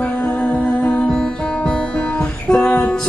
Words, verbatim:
that